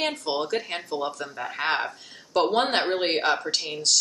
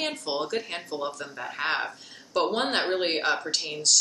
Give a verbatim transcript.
handful, a good handful of them that have, but one that really uh, pertains